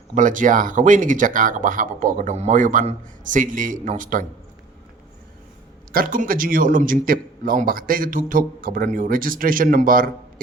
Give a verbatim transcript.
belajar kawe ni jaka ka baha papo ka dong moyoban seedli nong stone kat kum ka jing yo lom jing tip long bakate ka thuk thuk ka bran yo registration number